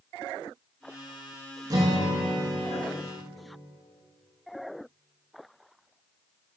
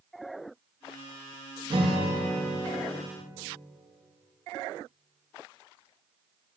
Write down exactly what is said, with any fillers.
(no speech)